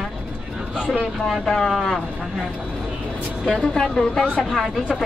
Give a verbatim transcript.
เซโมดอนะคะเดี๋ยวทุกท่านดูใต้สะพานนี้จะเป็น